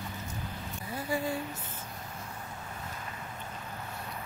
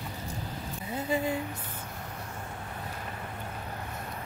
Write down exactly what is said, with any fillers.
Yes.